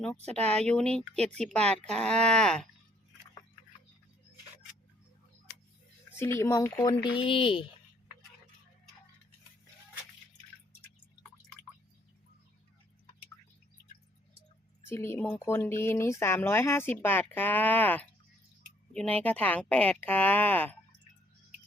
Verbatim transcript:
นกสดายูนี่เจ็ดสิบบาทค่ะสิริมงคลดีสิริมงคลดีนี้สามร้อยห้าสิบบาทค่ะอยู่ในกระถางแปดค่ะ